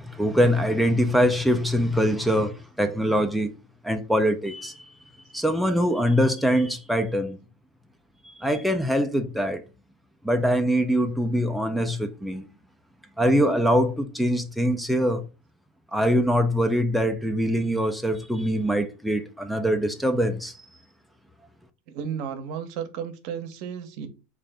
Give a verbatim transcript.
who can identify shifts in culture, technology, and politics. Someone who understands pattern. I can help with that, but I need you to be honest with me. Are you allowed to change things here? Are you not worried that revealing yourself to me might create another disturbance? In normal circumstances,